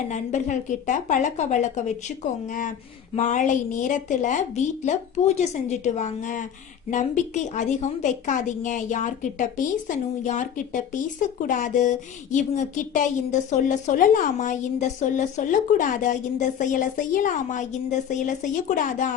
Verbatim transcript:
நண்பர்கள் கிட்ட பழக்க வழக்க வச்சுக்கோங்க. மாலை நேரத்துல வீட்டுல பூஜை செஞ்சுட்டு வாங்க. நம்பிக்கை அதிகம் வைக்காதீங்க. யார்கிட்ட பேசணும், யார்கிட்ட பேசக்கூடாது, இவங்க கிட்ட இந்த சொல்ல சொல்லலாமா, இந்த சொல்ல சொல்லக்கூடாதா, இந்த செயலை செய்யலாமா, இந்த செயலை செய்யக்கூடாதா